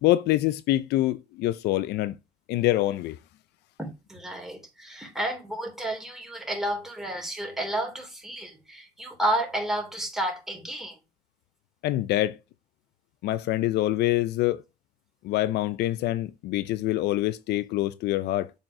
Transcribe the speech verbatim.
Both places speak to your soul in a in their own way. Right. And both tell you you are allowed to rest, you're allowed to feel, you are allowed to start again. And that, my friend, is always uh, why mountains and beaches will always stay close to your heart.